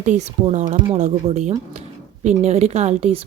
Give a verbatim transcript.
ടീസ്പൂണോളം മുളക് പൊടിയും പിന്നെ ഒരു കാൽ ടീസ്പൂൺ